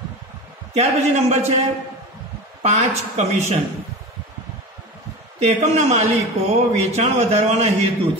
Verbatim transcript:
ત્યાર પછી નંબર છે પાંચ કમિશન. તો એકમના માલિકો વેચાણ વધારવાના હેતુથી